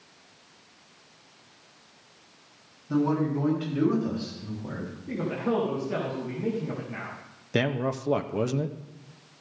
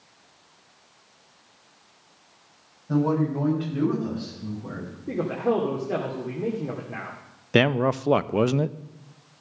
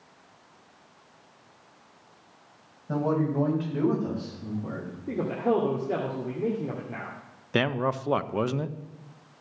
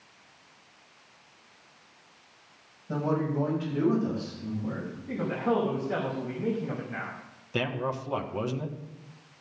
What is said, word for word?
Then what are you going to do with us? he inquired. Think of the hell those devils will be making of it now. Damn rough luck, wasn't it?